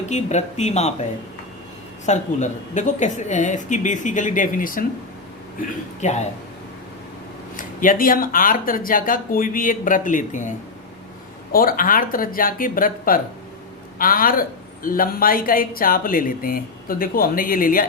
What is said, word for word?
की वृत्ति माप है सर्कुलर। देखो कैसे इसकी बेसिकली डेफिनेशन क्या है। यदि हम आर त्रिज्या का कोई भी एक वृत्त लेते हैं और आर त्रिज्या के वृत्त पर आर लंबाई का एक चाप ले लेते हैं, तो देखो हमने ये ले लिया